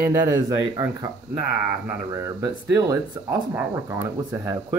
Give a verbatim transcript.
And that is a, unco nah, not a rare, but still, it's awesome artwork on it. What's it have? Quick